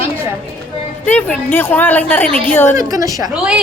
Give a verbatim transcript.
siya. David, hindi ko nga lang narinig yun. Narinig ko na siya.